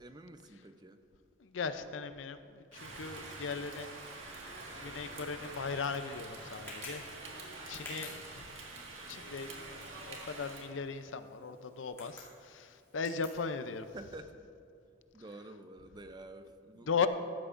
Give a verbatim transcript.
Emin misin peki? Gerçekten eminim. Çünkü diğerlerini Güney Kore'nin bayrağını biliyorum sadece. Çin'i, Çin'de o kadar milyar insan var, orada doğmaz. Ben Japonya diyorum. Doğru bu arada ya. Bu... Doğru.